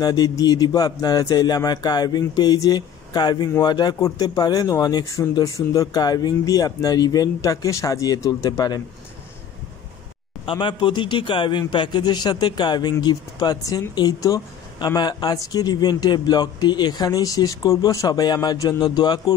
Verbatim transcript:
আপনাদের দিয়ে দিব। আপনারা চাইলে আমার কার্ভিং পেজে কার্ভিং অর্ডার করতে পারেন ও অনেক সুন্দর সুন্দর কার্ভিং দিয়ে আপনার ইভেন্টটাকে সাজিয়ে তুলতে পারেন। আমার প্রতিটি কার্ভিং প্যাকেজের সাথে কার্ভিং গিফট পাচ্ছেন। এই তো আমার আজকের ইভেন্টের ব্লগটি এখানেই শেষ করব। সবাই আমার জন্য দোয়া করুন।